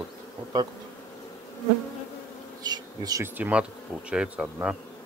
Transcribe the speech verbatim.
Вот так вот. Из шести маток получается одна.